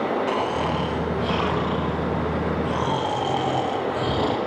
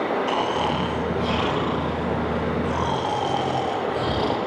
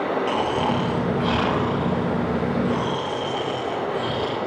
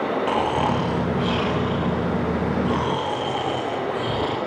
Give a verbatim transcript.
(no speech)